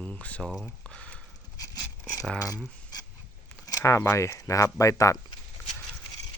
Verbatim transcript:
สองสามห้าใบนะครับใบตัด